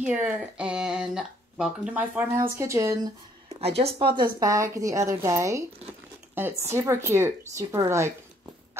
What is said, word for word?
here, and welcome to my farmhouse kitchen. I just bought this bag the other day, and it's super cute, super like